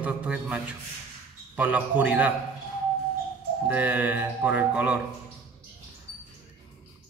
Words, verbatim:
Estos tres machos, por la oscuridad, de, por el color.